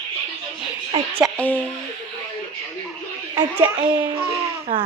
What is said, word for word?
Acha e. Acha e.